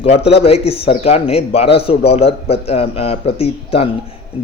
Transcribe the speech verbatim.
गौरतलब है कि सरकार ने बारह सौ डॉलर प्रति टन